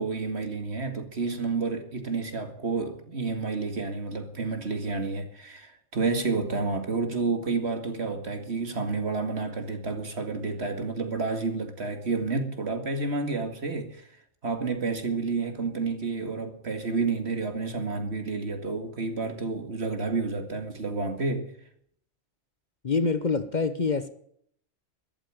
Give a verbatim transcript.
को ईएमआई लेनी है तो केस नंबर इतने से आपको ईएमआई लेके आनी है, मतलब पेमेंट लेके आनी है। तो ऐसे होता है वहाँ पे। और जो कई बार तो क्या होता है कि सामने वाला मना कर देता, गुस्सा कर देता है, तो मतलब बड़ा अजीब लगता है कि हमने थोड़ा पैसे मांगे आपसे, आपने पैसे भी लिए हैं कंपनी के और अब पैसे भी नहीं दे रहे, आपने सामान भी ले लिया। तो कई बार तो झगड़ा भी हो जाता है मतलब वहाँ पे। ये मेरे को लगता है कि ऐस